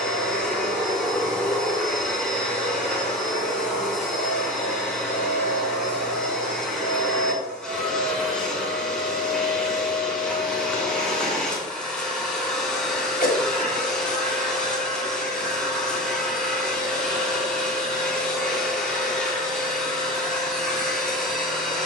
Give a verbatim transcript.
(no speech)